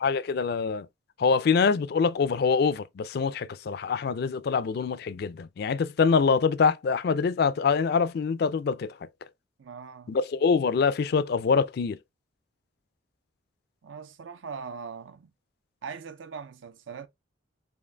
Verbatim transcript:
حاجه كده. لا هو في ناس بتقول لك اوفر، هو اوفر بس مضحك الصراحه. احمد رزق طلع بدور مضحك جدا، يعني انت تستنى اللقطه بتاعت احمد رزق هت- هتعرف ان انت هتفضل تضحك. آه. بس اوفر، لا في شويه افوره كتير. أنا الصراحة عايز أتابع مسلسلات